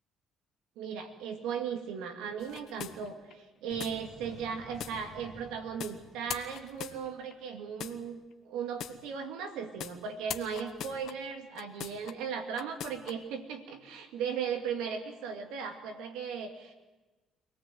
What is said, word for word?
Mira, es buenísima, a mí me encantó. Eh, se llama, o sea, el protagonista es un hombre que es un, un obsesivo, es un asesino, porque no hay spoilers allí en, en la trama, porque desde el primer episodio te das cuenta que